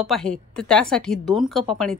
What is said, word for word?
cup आहे तर त्यासाठी दोन कप आपण